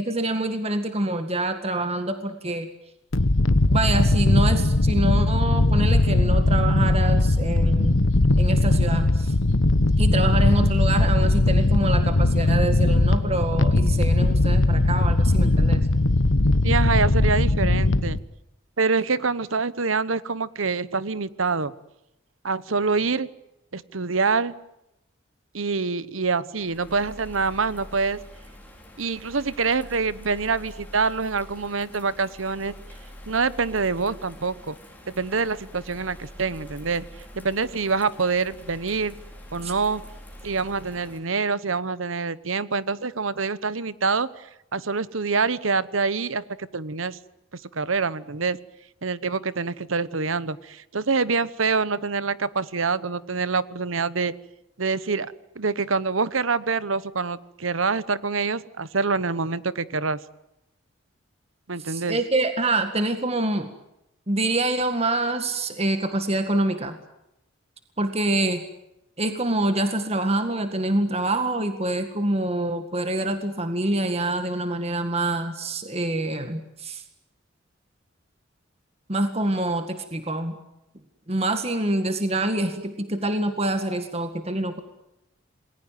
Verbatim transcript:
que sería muy diferente como ya trabajando porque, vaya, si no es, si no, ponerle que no trabajaras en, en esta ciudad y trabajar en otro lugar, aún así tenés como la capacidad de decirle no, pero ¿y si se vienen ustedes para acá o algo así, me entendés? Y ajá, ya sería diferente. Pero es que cuando estás estudiando es como que estás limitado a solo ir, estudiar y, y así. No puedes hacer nada más, no puedes. Y incluso si quieres re- venir a visitarlos en algún momento de vacaciones, no depende de vos tampoco. Depende de la situación en la que estén, ¿me entendés? Depende si vas a poder venir o no, si vamos a tener dinero, si vamos a tener el tiempo. Entonces, como te digo, estás limitado a solo estudiar y quedarte ahí hasta que termines pues tu carrera, ¿me entendés? En el tiempo que tenés que estar estudiando. Entonces es bien feo no tener la capacidad o no tener la oportunidad de, de decir, de que cuando vos querrás verlos o cuando querrás estar con ellos, hacerlo en el momento que querrás, ¿me Es entendés? que, ajá, tenés como, diría yo, más eh, capacidad económica, porque es como ya estás trabajando, ya tenés un trabajo y puedes como poder ayudar a tu familia ya de una manera más, eh, más como te explico, más sin decir, ay, es que- ¿y qué tal y no puede hacer esto? ¿Qué tal y no puede?